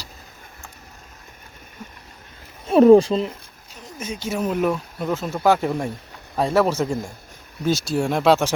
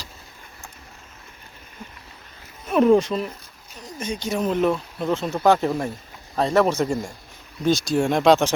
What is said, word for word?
রসুন দেখি কিরম হইলো, রসুন তো পাকেও নাই, আইলা পড়ছে কিনে, বৃষ্টি হয় না, বাতাস